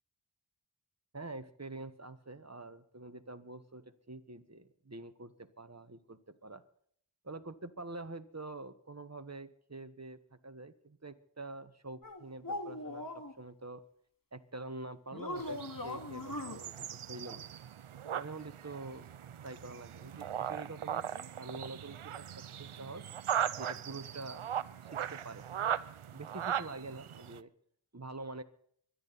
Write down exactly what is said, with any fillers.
হ্যাঁ, এক্সপেরিয়েন্স আছে। আর তুমি যেটা বলছো এটা ঠিকই যে ডিম করতে পারা, ই করতে পারা, ওগুলো করতে পারলে হয়তো কোনোভাবে খেয়ে দিয়ে থাকা যায়। কিন্তু একটা শৌখিনের ব্যাপার আছে না, সবসময় তো একটা রান্না পারলাম ওটা খেয়ে খেয়ে থাকলাম, এটা তো হইল না। মাঝে মধ্যে একটু ট্রাই করা লাগে। এই যে খিচুড়ির কথা বলছি, আমি মনে করি কি এটা সবচেয়ে সহজ, যেটা পুরুষরা শিখতে পারে। বেশি কিছু লাগে না, যে ভালো মানে